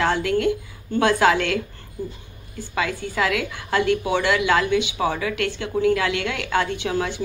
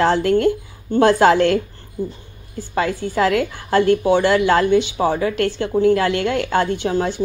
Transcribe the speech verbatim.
डाल देंगे मसाले स्पाइसी सारे, हल्दी पाउडर, लाल मिर्च पाउडर टेस्ट के अकॉर्डिंग डालिएगा, आधी चम्मच